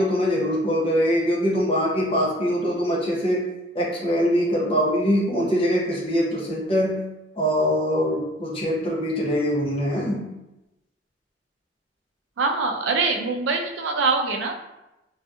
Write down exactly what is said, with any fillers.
तुम्हें जरूर कॉल करेंगे, क्योंकि तुम वहाँ की पास की हो तो तुम अच्छे से एक्सप्लेन भी कर पाओगी कि कौन सी जगह किस लिए प्रसिद्ध है, और कुछ क्षेत्र भी चलेंगे घूमने हैं। हाँ हाँ, अरे मुंबई में तुम अगर आओगे ना